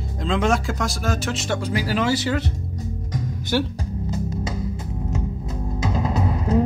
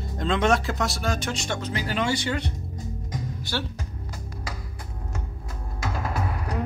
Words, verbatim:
And remember that capacitor touch that was making a noise? Hear it? Listen.